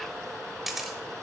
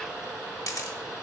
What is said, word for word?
(no speech)